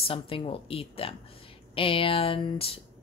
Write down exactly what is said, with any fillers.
something will eat them. And